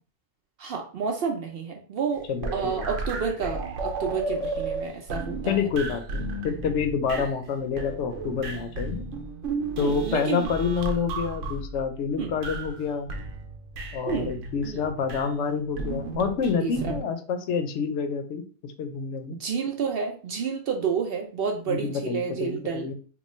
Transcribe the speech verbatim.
हाँ, मौसम नहीं है वो। चलो अ, ठीक है। अक्टूबर का अक्टूबर के महीने में ऐसा होता चलिए है। कोई बात नहीं, फिर कभी दोबारा मौका मिलेगा तो अक्टूबर में आ जाएंगे। तो पहला लेकिन परी महल हो गया, दूसरा ट्यूलिप हम्म, गार्डन हो गया, और हम्म, तीसरा बादाम वारी हो गया। और कोई नदी तीसरा है आसपास या झील वगैरह कोई उस पे घूमने में? झील तो है, झील तो दो है, बहुत बड़ी झील बताइए है, झील बताइए डल। बताइए।